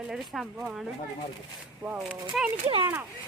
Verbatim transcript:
നല്ലൊരു സംഭവമാണ്. എനിക്ക് വേണം.